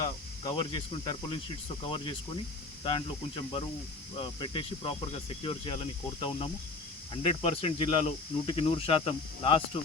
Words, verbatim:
Cover చేసుకుని టర్పోలిన్ షీట్స్తో cover చేసుకొని దాంట్లో కొంచెం బరువు పెట్టేసి ప్రాపర్గా సెక్యూర్ చేయాలని కోరుతూ ఉన్నాము. హండ్రెడ్ పర్సెంట్ జిల్లాలో నూటికి నూరు శాతం లాస్ట్